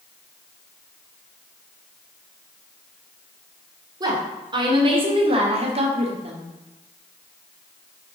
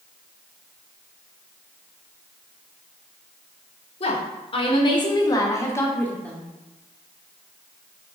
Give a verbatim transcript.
Well, I am amazingly glad I have got rid of them.